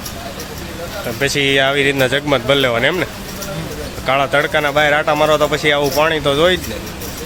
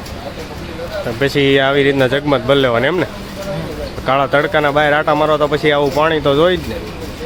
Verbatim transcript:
પછી આવી રીતના જગમત બદલાવાની એમ ને. કાળા તડકાના બહાર આટા મારો તો પછી આવું પાણી તો જોઈ જ ને.